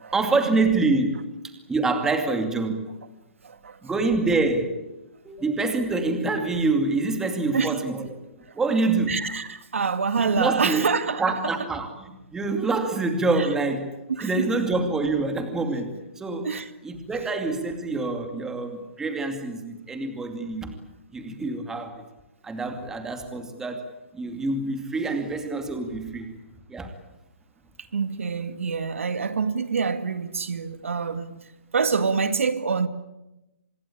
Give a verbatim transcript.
Unfortunately, you applied for a job. Going there, the person to interview you is this person you fought with. What will you do? Ah, You wahala. lost the you lost the job. Like there is no job for you at that moment. So it's better you settle your your grievances with anybody you you, you have it at that at that spot so that you you'll be free and the person also will be free. Yeah. Okay, yeah, I, I completely agree with you. Um, first of all, my take on